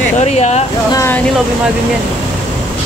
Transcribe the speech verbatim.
Sorry ya. Nah, ini lobby magazine nih.